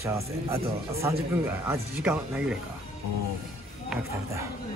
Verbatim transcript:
幸せ。あとさんじゅっぷんぐらい、あ時間ないぐらいか。うん、早く食べたい。